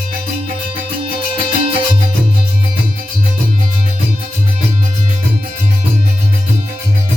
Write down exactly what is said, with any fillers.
(no speech)